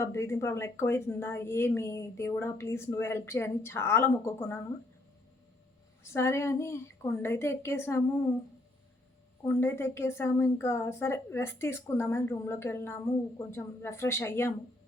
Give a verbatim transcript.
Breathing problem ఎక్కువైతుందా ఏమి దేవుడా please నువ్వు హెల్ప్ చేయని చాలా మొక్కుకున్నాను. సరే అని కొండైతే ఎక్కేసాము కొండైతే ఎక్కేసాము ఇంకా సరే రెస్ట్ తీసుకుందామని రూమ్లోకి వెళ్ళినాము. కొంచెం రిఫ్రెష్ అయ్యాము.